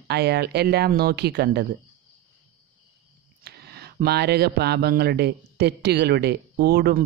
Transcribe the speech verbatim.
അയാൾ എല്ലാം നോക്കിക്കണ്ടത്. മാരക പാപങ്ങളുടെ, തെറ്റുകളുടെ ഊടും